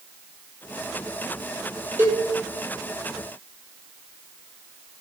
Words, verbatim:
(no speech)